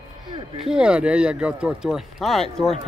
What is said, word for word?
Good. There you go, Thor, Thor. All right, Thor.